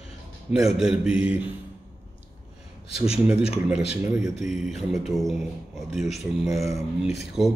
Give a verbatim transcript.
Ναι, ο ντέρμπι δυστυχώς είναι μια δύσκολη μέρα σήμερα, γιατί είχαμε το αντίο στον uh, Μυθικό.